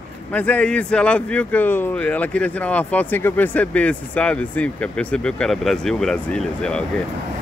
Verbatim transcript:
Mas é isso, ela viu que eu, ela queria tirar uma foto sem que eu percebesse, sabe? Assim, porque percebeu que era Brasil, Brasília, sei lá o quê.